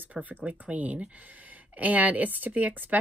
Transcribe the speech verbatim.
perfectly clean. And it's to be expected